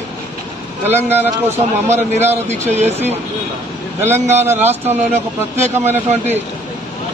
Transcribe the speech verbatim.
తెలంగాణ కోసం అమర నిరాహార దీక్ష చేసి తెలంగాణ రాష్ట్రంలోని ఒక ప్రత్యేకమైనటువంటి